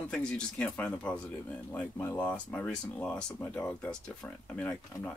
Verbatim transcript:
Some things you just can't find the positive in, like my loss, my recent loss of my dog. That's different. I mean, I, I'm not